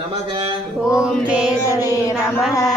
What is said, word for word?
நமக. ஓம் கேதவே நமக.